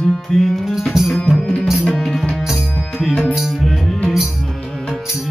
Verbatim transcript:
दिन